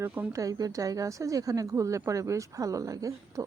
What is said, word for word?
এরকম টাইপের জায়গা আছে যেখানে ঘুরলে পরে বেশ ভালো লাগে। তো